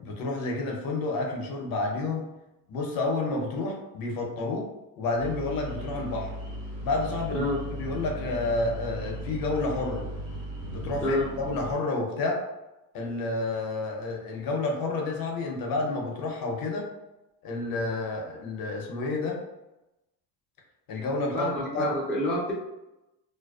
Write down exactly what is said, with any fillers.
بتروح زي كده الفندق، اكل شرب عليهم. بص اول ما بتروح بيفطروك، وبعدين بيقول لك بتروح البحر. بعد صاحب البحر اه. بيقول لك آه، آه، في جولة حرة. بتروح في اه. جولة حرة وبتاع. ال- آه، الجولة الحرة دي يا صاحبي انت بعد ما بتروحها وكده، ال- ال- اسمه ايه ده، الجولة الحرة دي فاهمك بقى. فاهمك اللي هو